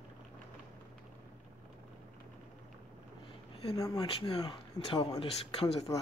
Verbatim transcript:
Yeah, not much now, until it just comes at the last